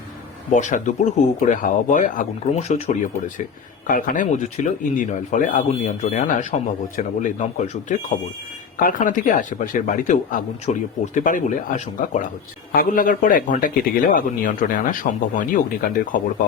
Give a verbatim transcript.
বর্ষার দুপুর হু হু করে হাওয়া বয়, আগুন ক্রমশ ছড়িয়ে পড়েছে। কারখানায় মজুদ ছিল ইঞ্জিন অয়েল, ফলে আগুন নিয়ন্ত্রণে আনা সম্ভব হচ্ছে না বলে দমকল সূত্রে খবর। কারখানা থেকে আশেপাশের বাড়িতেও আগুন ছড়িয়ে পড়তে পারে বলে আশঙ্কা করা হচ্ছে। আগুন লাগার পর এক ঘন্টা কেটে গেলেও আগুন নিয়ন্ত্রণে আনা সম্ভব হয়নি। অগ্নিকাণ্ডের খবর পাওয়া